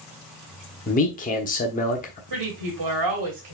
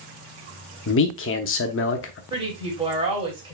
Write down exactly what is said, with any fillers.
Meat cans, said Melick. Pretty people are always